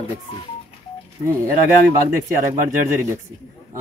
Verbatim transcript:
দেখছি হ্যাঁ এর আগে আমি বাঘ দেখছি আর একবার জেরজেরি দেখছি